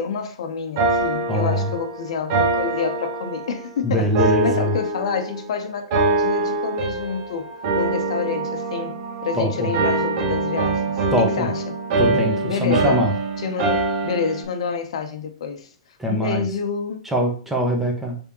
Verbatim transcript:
uma fominha aqui, eu acho que eu vou cozinhar alguma coisinha pra comer. Mas sabe o que eu ia falar? A gente pode marcar um dia de comer junto num restaurante, assim, pra Top. gente lembrar junto das viagens. Top. O que você acha? Tô dentro, Beleza. só me chamar. Te mando... Beleza, te mando uma mensagem depois. Até um mais. Beijo. Tchau, tchau, Rebeca.